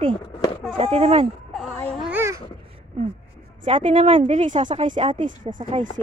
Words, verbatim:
ate. Si ate naman. Oh, ayaw mo na. Hmm. Si ate naman, dili, sasakay si ate. Sasakay si